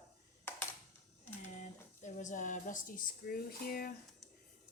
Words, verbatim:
And there was a rusty screw here